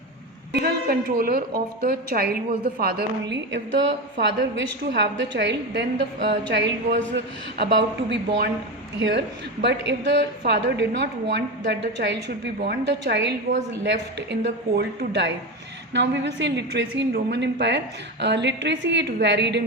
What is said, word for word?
Original controller of the child was the father only. If the father wished to have the child, then the uh, child was uh, about to be born here. But if the father did not want that the child should be born, the child was left in the cold to die. Now we will say literacy in Roman Empire. Uh, literacy, it varied in